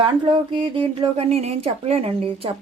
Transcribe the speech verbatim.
దాంట్లోకి దీంట్లో కానీ నేను చెప్పలేనండి. చెప్